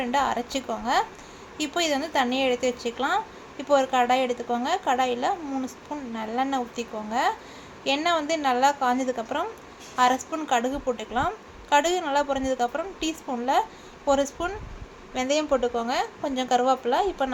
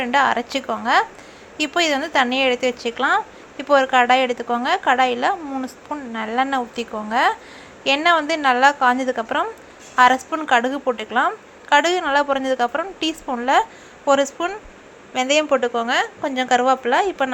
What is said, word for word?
ரெண்டு அரைச்சிக்கோங்க. இப்போ இது வந்து தண்ணியை எடுத்து வச்சுக்கலாம். இப்போ ஒரு கடாய் எடுத்துக்கோங்க. கடாயில் மூணு ஸ்பூன் நல்லெண்ணெய் ஊற்றிக்கோங்க. எண்ணெய் வந்து நல்லா காஞ்சதுக்கப்புறம் அரை ஸ்பூன் கடுகு போட்டுக்கலாம். கடுகு நல்லா பொரிஞ்சதுக்கப்புறம் டீஸ்பூனில் ஒரு ஸ்பூன் வெந்தயம் போட்டுக்கோங்க, கொஞ்சம் கருவேப்பிலை. இப்போ